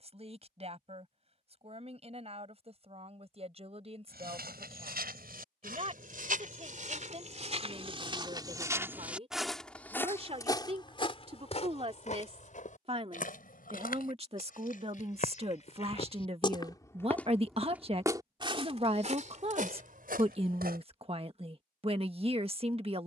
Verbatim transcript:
sleek, dapper, squirming in and out of the throng with the agility and stealth of a cat. Do not hesitate, infant, demanded the leader of the hissing party. Where shall you think to befool us, miss? Finally, the hill on which the school building stood flashed into view. What are the objects of the rival clubs? Put in Ruth quietly. When a year seemed to be a